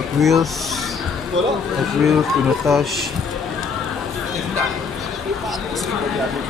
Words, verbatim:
Wheels, Hot Wheels, Pinotage.